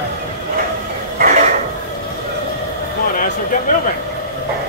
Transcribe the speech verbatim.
Come on, Asher, get moving.